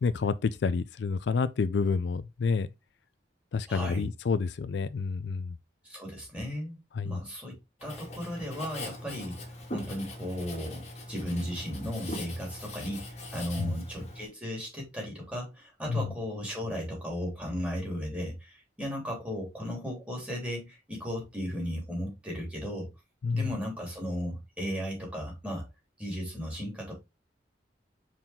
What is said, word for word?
ね、変わってきたりするのかなっていう部分もね、確かにありはい。そうですよね。うんうん。そうですね。はい。まあ、そういったところでは、やっぱり本当にこう、自分自身の生活とかに、あの、うん。直結してったりとか、あとはうん。こう、将来とかを考える上で、いや、なんかこう、この方向性で行こうっていう風に思ってるけど、うん。でもなんかその エーアイ とか、まあ、技術の進化と